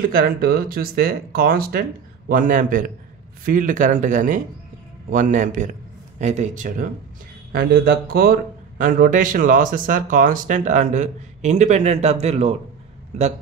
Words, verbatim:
Current చూస్తే constant one ampere, field current కానీ one ampere అయితే ఇచ్చాడు. And the core and rotation losses are constant and independent of the load. The